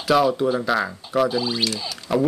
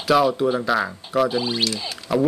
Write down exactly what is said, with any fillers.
เจ้าตัวต่างๆก็จะมีอาวุธ